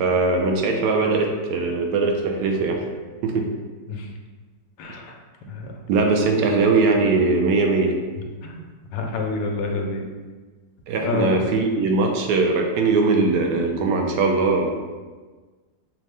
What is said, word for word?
فمن ساعتها بقى بدأت بدأت رحلتي يعني. لا بس انت اهلاوي يعني مية مية. حبيبي الله يخليك. احنا آه. في ماتش رايحين يوم الجمعة ان شاء الله،